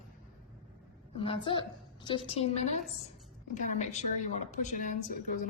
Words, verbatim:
And that's it, fifteen minutes. And kind of make sure you want to push it in so it goes in